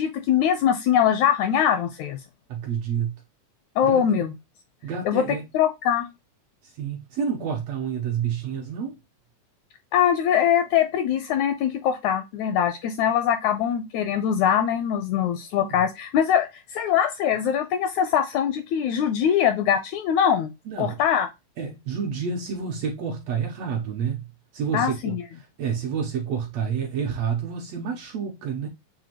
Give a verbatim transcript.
acredita que mesmo assim elas já arranharam, César? Acredito. Oh, meu. Gato eu vou ter é... que trocar. Sim. Você não corta a unha das bichinhas, não? Ah, é até preguiça, né? Tem que cortar, verdade. Porque senão elas acabam querendo usar, né? Nos, nos locais. Mas, eu, sei lá, César, eu tenho a sensação de que judia do gatinho, não? não cortar? É, judia se você cortar errado, né? Se você, ah, sim. É. é, se você cortar errado, você machuca, né?